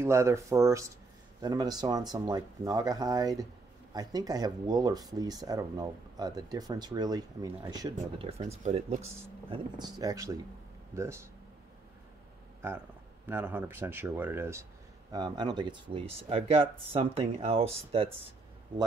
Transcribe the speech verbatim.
leather first. Then I'm going to sew on some like Naugahyde. I think I have wool or fleece. I don't know uh, the difference really. I mean, I should know the difference, but it looks, I think it's actually this. I don't know. Not one hundred percent sure what it is. Um, I don't think it's fleece. I've got something else that's